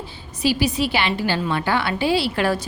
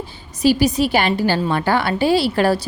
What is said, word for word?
CPC canteen అనమాట. అంటే ఇక్కడ వచ్చే